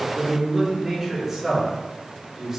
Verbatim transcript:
When you look at nature itself, you